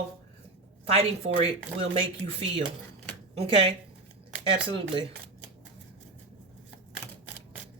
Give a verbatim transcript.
fighting for it will make you feel. Okay? Absolutely.